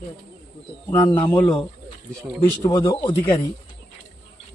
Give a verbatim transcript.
ওনার নাম হলো বিষ্ণুপদ অধিকারী।